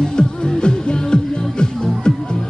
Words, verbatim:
(no speech)